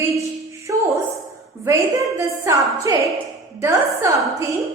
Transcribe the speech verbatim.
which shows whether the subject does something